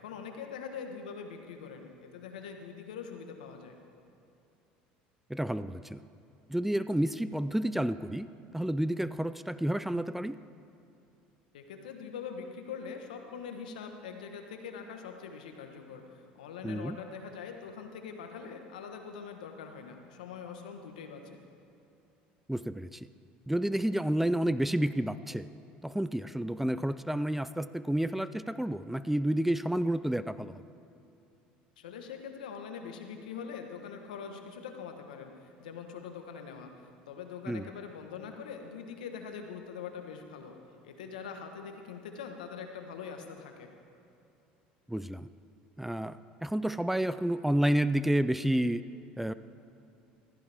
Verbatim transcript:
এখন অনেকেই দেখা যায় দুইভাবে বিক্রি করেন, এতে দেখা যায় দুই দিকেরও সুবিধা পাওয়া যায়। এটা ভালো বলেছেন। যদি এরকম মিশ্রি পদ্ধতি চালু করি তাহলে দুই দিকের খরচটা কিভাবে সামলাতে পারি? এক্ষেত্রে দুইভাবে বিক্রি করলে সব পণ্যের হিসাব এক জায়গা থেকে রাখা সবচেয়ে বেশি কার্যকর। অনলাইনের হুম। অর্ডার দেখা যায় দোকান থেকে পাঠালে আলাদা গুদামের দরকার হয় না, সময় ও শ্রম দুটোই বাঁচে। বুঝতে পেরেছি। যদি দেখি যে অনলাইনে অনেক বেশি বিক্রি বাড়ছে, তখন কি আসলে দোকানের খরচটা আমরা আস্তে আস্তে কমিয়ে ফেলার চেষ্টা করব, নাকি দুই দিকেই সমান গুরুত্ব দেওয়াটা ভালো হবে? আসলে সেক্ষেত্রে অনলাইনে বেশি বিক্রি হলে দোকানের খরচ কিছুটা কমাতে পারেন, যেমন ছোট দোকানে নেওয়া। তবে দোকান হুম। একেবারে বন্ধ না করে দুই দিকে দেখা যায় গুরুত্ব দেওয়াটা বেশ ভালো। এতে যারা হাতে দেখে কিনতে চান তাদের একটা ভালোই আস্থা থাকে। বুঝলাম। আ এখন তো সবাই এখন অনলাইনের দিকে বেশি অ্যা